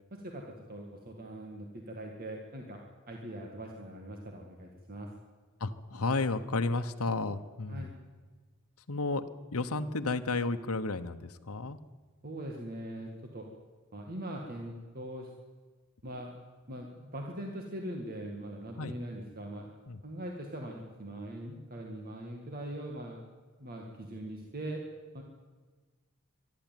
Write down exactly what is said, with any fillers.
もしよかったらちょっとご相談乗っていただいて、何かアイディア、アドバイスなどありましたらお願いいたします。あ、はい、わかりました。うん。はい。その予算って大体おいくらぐらいなんですか？そうですね、ちょっと、まあ、今検討しまあまあ、漠然としてるんで、まだなんとはい。も言えないんですが、まうん。あ、考えとしては、まあ、いちまん円からにまん円くらいを、まあまあ、基準にして、ま